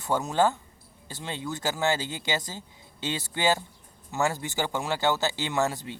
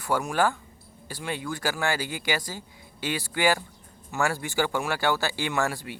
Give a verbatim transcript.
Formula इसमें use करना है। देखिए कैसे, ए square minus B square formula क्या होता है, ए माइनस बी,